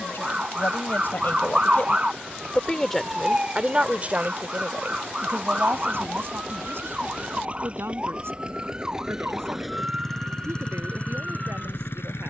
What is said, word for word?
Rubbing against my ankle like a kitten. But being a gentleman, I did not reach down and kick it away, because the loss of the mishap had disrespected the down bruise perfectly sensible. Peekaboo is the only friend the mosquito has.